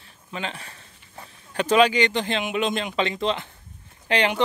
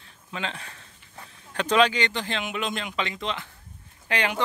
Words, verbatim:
Mana? Satu lagi itu yang belum, yang paling tua. Eh yang tua.